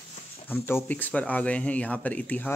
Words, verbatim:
हम टॉपिक्स पर आ गए हैं। यहाँ पर इतिहास